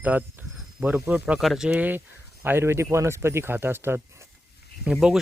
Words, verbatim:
भरपूर प्रकारचे आयुर्वेदिक वनस्पती खात असतात. हे बघू